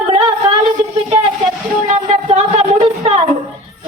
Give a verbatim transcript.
కాలు తిప్పితే శత్రువులందరూ తోక ముడుస్తారు.